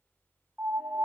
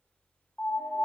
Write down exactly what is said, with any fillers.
(no speech)